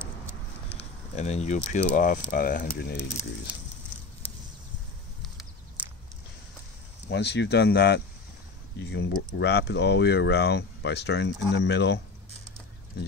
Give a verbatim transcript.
and then you peel off at one hundred eighty degrees. Once you've done that, you can wrap it all the way around by starting in the middle.